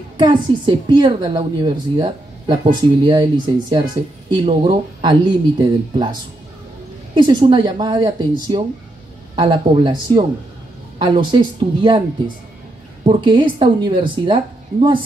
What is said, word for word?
casi se pierda en la universidad la posibilidad de licenciarse y logró al límite del plazo. Esa es una llamada de atención a la población, a los estudiantes, porque esta universidad no ha